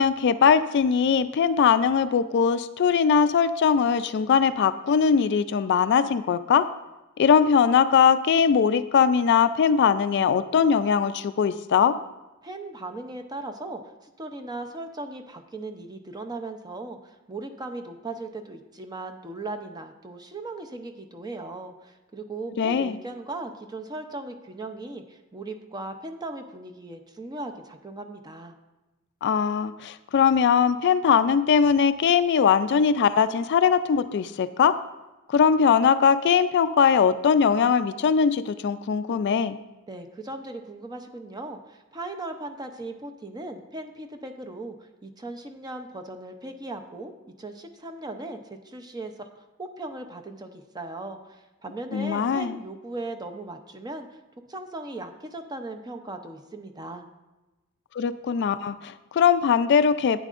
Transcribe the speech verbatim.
개발진이 팬 반응을 보고 스토리나 설정을 중간에 바꾸는 일이 좀 많아진 걸까? 이런 변화가 게임 몰입감이나 팬 반응에 어떤 영향을 주고 있어? 팬 반응에 따라서 스토리나 설정이 바뀌는 일이 늘어나면서 몰입감이 높아질 때도 있지만 논란이나 또 실망이 생기기도 해요. 그리고 팬 그래. 의견과 기존 설정의 균형이 몰입과 팬덤의 분위기에 중요하게 작용합니다. 아, 그러면 팬 반응 때문에 게임이 완전히 달라진 사례 같은 것도 있을까? 그런 변화가 게임 평가에 어떤 영향을 미쳤는지도 좀 궁금해. 네, 그 점들이 궁금하시군요. 파이널 판타지 사십는 팬 피드백으로 이천십 년 버전을 폐기하고 이천십삼 년에 재출시해서 호평을 받은 적이 있어요. 반면에 팬 정말. 요구에 너무 맞추면 독창성이 약해졌다는 평가도 있습니다. 그랬구나. 그럼 반대로 개